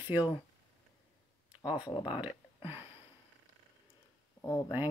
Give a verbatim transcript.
feel awful about it. Oh, bang.